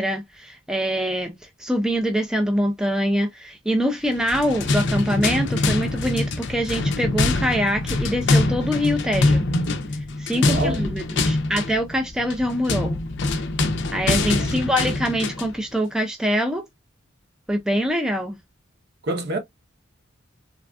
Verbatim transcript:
É, subindo e descendo montanha. E no final do acampamento foi muito bonito porque a gente pegou um caiaque e desceu todo o rio Tejo, cinco quilômetros, até o castelo de Almurol. Aí a gente simbolicamente conquistou o castelo. Foi bem legal. Quantos metros?